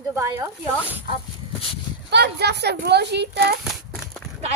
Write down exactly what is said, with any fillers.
Doma, jo? Jo. A pak zase vložíte